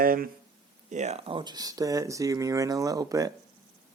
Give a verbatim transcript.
Um, yeah, I'll just uh, zoom you in a little bit.